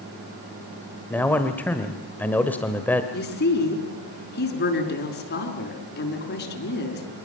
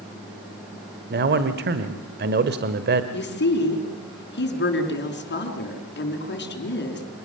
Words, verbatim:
Now on returning, I noticed on the bed... You see, he's Bernard Dale's father, and the question is,